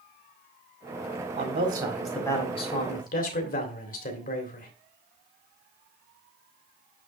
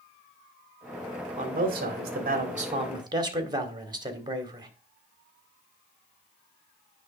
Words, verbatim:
On both sides, the battle was fought with desperate valor and a steady bravery.